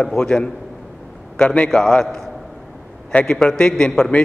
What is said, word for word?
भोजन करने का अर्थ है कि प्रत्येक दिन परमेश्वर